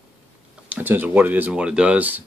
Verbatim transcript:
in terms of what it is and what it does.